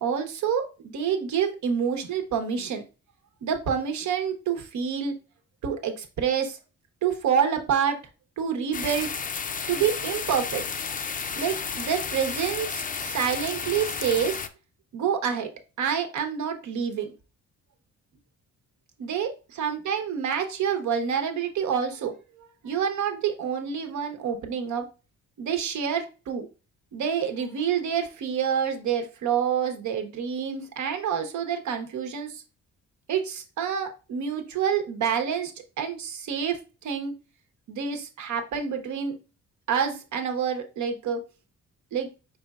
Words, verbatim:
Also, they give emotional permission, the permission to feel, to express, to fall apart, to rebuild, to be imperfect. Like their presence silently says, go ahead, I am not leaving. They sometimes match your vulnerability also. You are not the only one opening up, they share too. They reveal their fears, their flaws, their dreams, and also their confusions. It's a mutual, balanced, and safe thing. This happened between us and our like uh, like